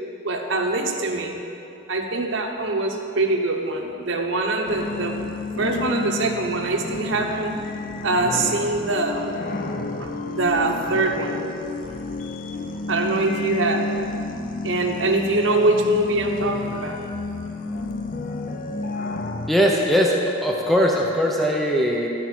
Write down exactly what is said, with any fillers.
Well, at least to me, I think that one was pretty good one. The one on the the first one and the second one, I still haven't uh, seen the the third one. I don't know if you have, and and if you know which movie I'm talking about. Yes, yes, of course, of course. I